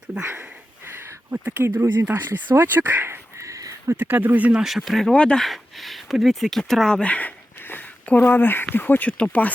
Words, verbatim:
Туди. Ось такий, друзі, наш лісочок. Ось така, друзі, наша природа. Подивіться, які трави. Корови не хочуть то пасти.